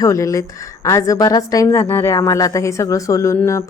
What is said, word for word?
ठेवलेले आहेत. आज बराच टाईम जाणार आहे आम्हाला आता हे सगळं सोलून